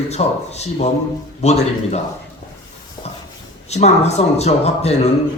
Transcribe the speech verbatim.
첫 시범 모델입니다. 희망 화성 지역 화폐는